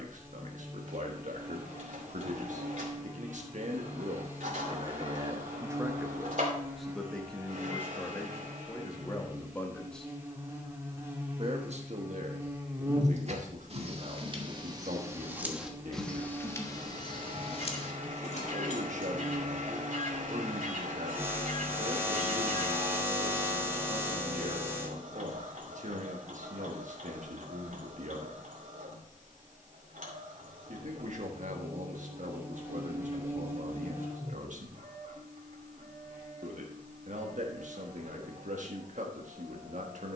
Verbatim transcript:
I mean, it's required darker prodigious. It can expand at will, and they can add, contract at will, so that they can endure starvation quite as well as abundance. Bear was still there, moving restlessly about, looking sulky and full of danger. Everyone shouted to him, or using the battle, and therefore near him all in the air in one thought, tearing up the snow to stanch his wound with the other. "You think we shall have a long spell of this weather, Mister Farbaudy?" asked Harrison. "Good, and I'll bet you something I could dress you cutlass you would not turn